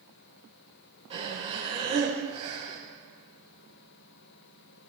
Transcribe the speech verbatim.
(no speech)